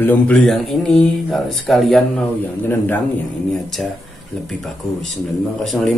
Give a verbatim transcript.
Belum beli yang ini, kalau sekalian mau yang nendang yang ini aja lebih bagus. sembilan lima nol lima